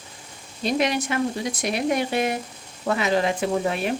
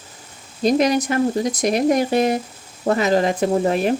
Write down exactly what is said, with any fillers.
این برنج هم حدود چهل دقیقه با حرارت ملایم